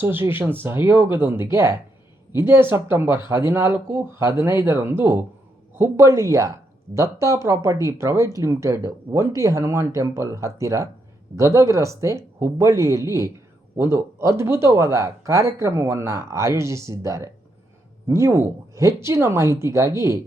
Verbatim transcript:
Association ಸಹಯೋಗದೊಂದಿಗೆ ಇದೇ September ಹದಿನಾಲ್ಕು ಹದಿನೈದರಂದು ಹುಬ್ಬಳ್ಳಿಯ ದತ್ತಾ ಪ್ರಾಪರ್ಟಿ ಪ್ರೈವೇಟ್ ಲಿಮಿಟೆಡ್ ಒಂಟಿ ಹನುಮಾನ್ ಟೆಂಪಲ್ ಹತ್ತಿರ ಗದಗ ರಸ್ತೆ ಹುಬ್ಬಳ್ಳಿಯಲ್ಲಿ ಒಂದು ಅದ್ಭುತವಾದ ಕಾರ್ಯಕ್ರಮವನ್ನು ಆಯೋಜಿಸಿದ್ದಾರೆ. ನೀವು ಹೆಚ್ಚಿನ ಮಾಹಿತಿಗಾಗಿ